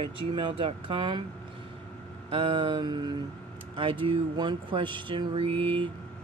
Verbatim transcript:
at gmail dot com. Um, I do one question read